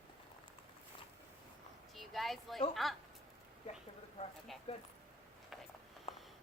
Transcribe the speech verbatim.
Do you guys like... Oh. Uh, yeah, give her the cross. Okay. Good.